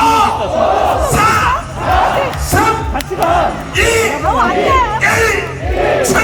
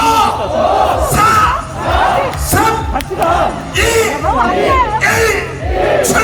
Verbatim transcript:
사, 삼, 같이 가. 이, 일,